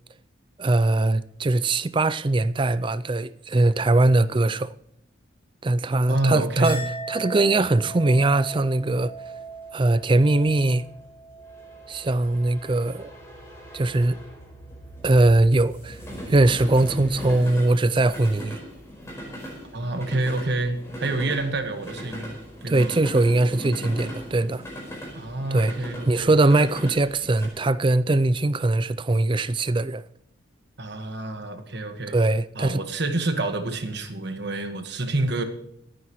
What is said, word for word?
呃，就是七八十年代吧的，呃，台湾的歌手，但他他啊他，OK，他的歌应该很出名啊，像那个呃《甜蜜蜜》，像那个就是呃有《任时光匆匆》，我只在乎你。啊，OK OK，还有月亮代表我的心，对对，吗？这首应该是最经典的，对的。啊对，，OK，你说的 Michael Jackson，他跟邓丽君可能是同一个时期的人。啊，OK OK，对，但啊，是我其实就是搞得不清楚，因为我只是听歌